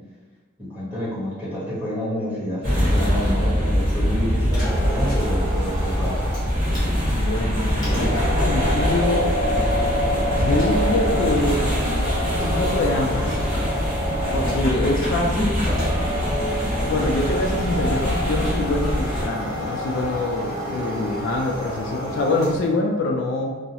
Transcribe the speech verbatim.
Y cuéntame cómo, qué tal te fue en la universidad. Es fácil. Bueno, yo tengo esa sensación, yo no soy bueno dibujando, no soy bueno eh, dibujando, por así decirlo. O sea, bueno, sí soy bueno, pero no,